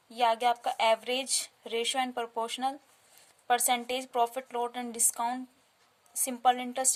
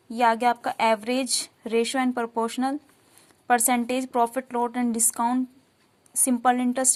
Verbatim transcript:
ये आ गया आपका average, ratio and proportional, percentage, profit, loss and discount, simple interest